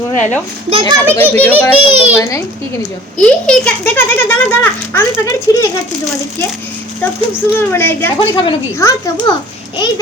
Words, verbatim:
Hello video করা সম্ভব হয় নাই। কি কিনেছো? ই দেখো দেখো দাঁড়া দাঁড়া আমি প্যাকেটে ছিঁড়ে দেখাচ্ছি তোমাদেরকে। তো খুব সুন্দর বলে এটা। এখনই খাবে নাকি? হ্যাঁ খাবো। এই